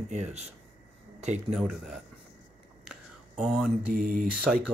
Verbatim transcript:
is. Take note of that. On the cycle